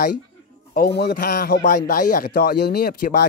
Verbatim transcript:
ông mới tha hậu bài đấy à cho dương nếp chia ba